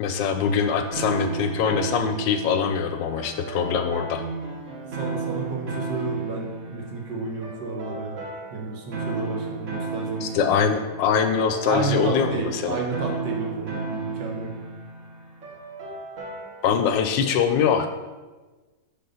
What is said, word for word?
Mesela bugün açsam Metin iki oynasam keyif alamıyorum ama işte problem orada. Sana, sana komik bir şey söylüyorum. Ben Metin iki oynuyorum şu aralar ya. Benim üstüne şöyle başladım. Nostalji. İşte aynı, aynı nostalji aynı oluyor mu değil, mesela? Aynı tat değil. Mükemmel. Bana da hiç olmuyor.